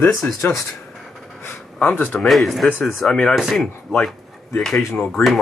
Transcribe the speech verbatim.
This is just, I'm just amazed. This is, I mean, I've seen like the occasional green one.